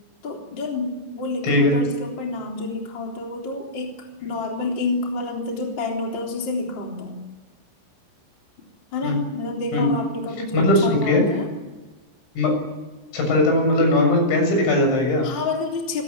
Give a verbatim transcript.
तो जो वो लिखा ठीक होता है है। उसके ऊपर नाम जो लिखा होता है वो तो एक नॉर्मल इंक वाला मतलब जो पेन होता है उसी से लिखा होता है है ना? हम्म। मतलब देखा होगा आपने कभी हम्म। जो मतलब छपा ओके। होता है। म- छपा रहता है वो, मतलब नॉर्मल पेन से लिखा जाता है क्या? हाँ मतलब जो